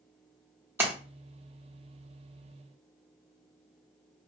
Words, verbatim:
(no speech)